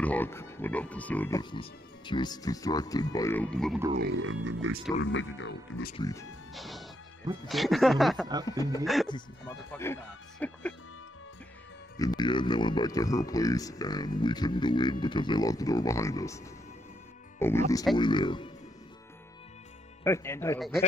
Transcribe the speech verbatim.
Hawk went up to Sarah Justice. She was distracted by a little girl, and then they started making out in the street. In the end, they went back to her place, and we couldn't go in because they locked the door behind us. I'll leave the story there. Hey, hey, hey.